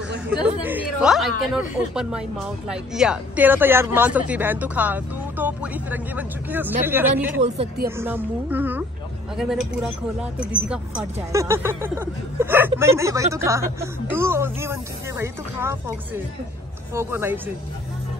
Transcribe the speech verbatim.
I cannot open my mouth like. Yeah, तेरा तो यार मान सकती बहन, तू खा, तू तो पूरी फिरंगी बन चुकी है। मैं पूरा नहीं खोल सकती अपना मुंह, अगर मैंने पूरा खोला तो दीदी का फट जाएगा। नहीं नहीं भाई तू खा, तू ओजी बन चुकी है भाई, तू खा फोक से, फोक और नाइफ से।